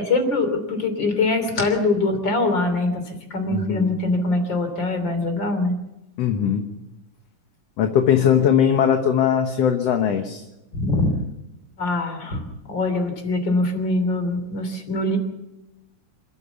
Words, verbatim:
Sempre, porque ele tem a história do, do hotel lá, né? Então você fica meio querendo entender como é que é o hotel e é mais legal, né? Uhum. Mas tô pensando também em maratonar Senhor dos Anéis. Ah, olha, eu vou te dizer que é o meu filme, meu, meu, meu, li-